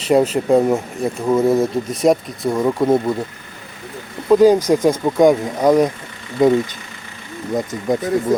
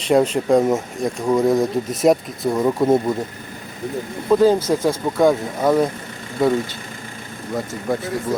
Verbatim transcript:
Ще, ще, певно, як говорили, до десятки цього року не буде. Подивимося, час покаже, але беруть. двадцять, бачите, було.